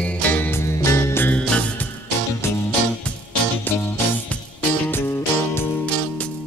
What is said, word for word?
(no speech)